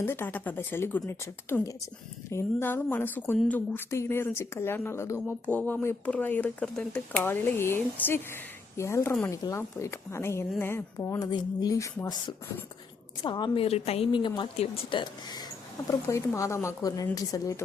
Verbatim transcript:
வந்து டாட்டா பாபாய் சொல்லி good night சொல்லிட்டு தூங்கியாச்சு. இருந்தாலும் மனசு கொஞ்சம் குஸ்திக்கினே இருந்துச்சு, கல்யாணம் நல்லதுமா போகாமல் எப்படா இருக்கிறதுன்ட்டு. காலையில் ஏஞ்சி ஏழரை மணிக்கெல்லாம் போயிட்டோம். ஆனால் என்ன போனது இங்கிலீஷ் மாசு, சாமியார் டைமிங்கை மாற்றி வச்சுட்டார். அப்புறம் போயிட்டு மாதாமாவுக்கு ஒரு நன்றி சொல்லிட்டு